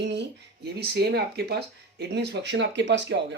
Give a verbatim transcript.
नहीं, ये भी सेम है आपके पास। इट मीन्स फंक्शन आपके पास क्या हो गया,